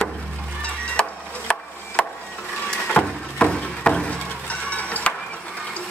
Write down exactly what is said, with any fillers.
(no speech)